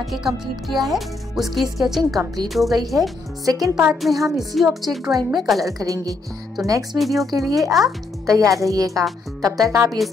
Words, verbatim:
के कंप्लीट किया है उसकी स्केचिंग कंप्लीट हो गई है। सेकेंड पार्ट में हम इसी ऑब्जेक्ट ड्राइंग में कलर करेंगे। तो नेक्स्ट वीडियो के लिए आप तैयार रहिएगा। तब तक आप ये